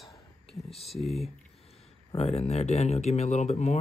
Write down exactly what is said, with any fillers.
Can you see right in there? Daniel, give me a little bit more.